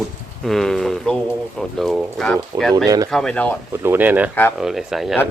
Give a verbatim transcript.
อืมอุดรูอุดรูอุดรูเนี่ยนะเข้าไม่นอนอุดรูเนี่ยนะครับเออไอ้สายยาง